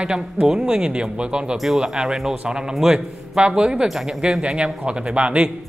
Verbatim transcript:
hai trăm bốn mươi nghìn điểm với con giê pê u là Adreno sáu năm năm mươi. Và với cái việc trải nghiệm game thì anh em khỏi cần phải bàn đi.